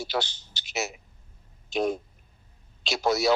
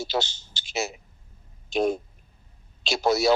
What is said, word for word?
que, que, que podía